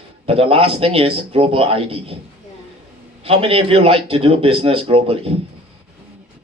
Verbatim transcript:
But the last thing is global I D. How many of you like to do business globally?